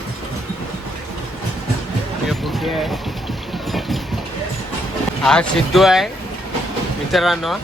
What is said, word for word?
हे बुके आहे. हा सिद्धू आहे मित्रांनो.